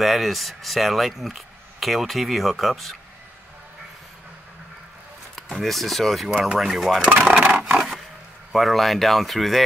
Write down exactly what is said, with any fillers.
That is satellite and cable T V hookups. And this is so if you want to run your water, water line down through there.